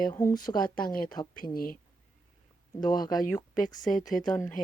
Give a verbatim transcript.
홍수가 땅에 덮이니 노아가 육백 세 되던 해